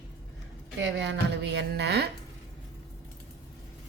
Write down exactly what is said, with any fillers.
தேவையான அளவு எண்ணெய்,